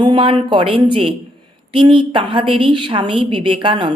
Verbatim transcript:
অনুমান করেন যে তিনি তাঁহাদেরই স্বামী বিবেকানন্দ।